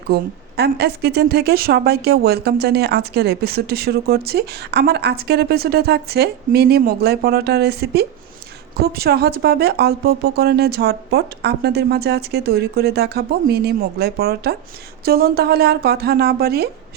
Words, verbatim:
M S kitchen থেকে সবাইকে welcome জানিয়ে আজকের এপিসোডটি শুরু করছি। আমার আজকের এপিসোডে থাকছে মিনি মোগলাই পরোটা রেসিপি। খুব সহজভাবে অল্প উপকরণে ঝটপট আপনাদের মাঝে আজকে তৈরি করে দেখাবো মিনি মোগলাই পরোটা। চলুন তাহলে আর কথা না বাড়িয়ে